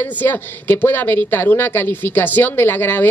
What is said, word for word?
que pueda meritar una calificación de la gravedad